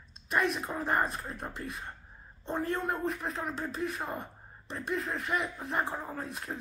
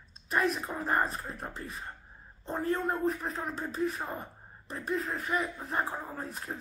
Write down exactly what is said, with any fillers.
Taj zakonodavac koji to pisao, on nije umeo uspješno da prepisao, prepisuje sve zakon o omladinskim